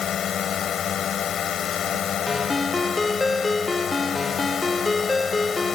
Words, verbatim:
(no speech)